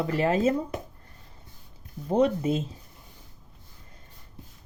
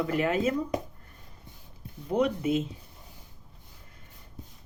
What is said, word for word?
Додаємо води.